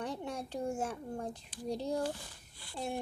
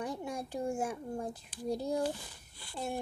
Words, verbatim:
might not do that much video, and